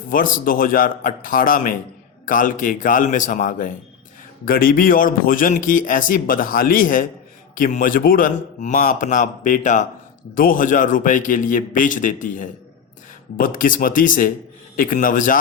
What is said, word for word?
वर्ष दो हज़ार अठारह में काल के गाल में समा गए। गरीबी और भोजन की ऐसी बदहाली है कि मजबूरन माँ अपना बेटा दो हज़ार रुपये के लिए बेच देती है। बदकिस्मती से एक नवजात